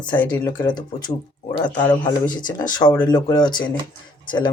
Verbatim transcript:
সাইডের লোকেরা তো প্রচুর, ওরা তো আরও ভালোবেসে চেনে, শহরের লোকেরাও চেনে।